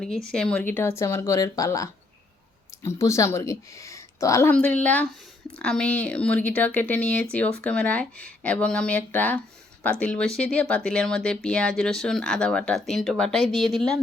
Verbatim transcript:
মুরগি, সেই মুরগিটা হচ্ছে আমার ঘরের পালা পোষা মুরগি। তো আলহামদুলিল্লাহ আমি মুরগিটাও কেটে নিয়েছি অফ ক্যামেরায়, এবং আমি একটা পাতিল বসিয়ে দিয়ে পাতিলের মধ্যে পেঁয়াজ রসুন আদা বাটা তিনটো বাটাই দিয়ে দিলাম।